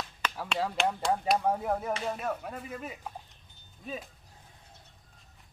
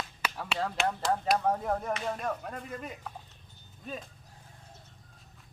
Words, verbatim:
จำจำจำจำจำเอาเลี้ยวเลี้ยวเลี้ยวเลี้ยวมาเถอะพี่เดี๋ยวพี่พี่